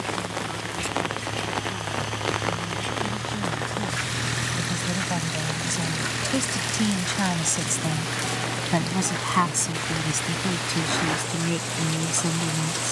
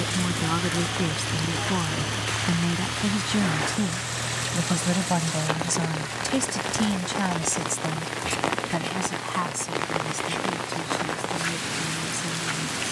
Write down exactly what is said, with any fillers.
and doggedly pierced the little forehead and made up for his journey, too, with his little bundle on his arm. Tasted tea in China since then, but it wasn't half so good as the heat tissues to make the new Sunday nights.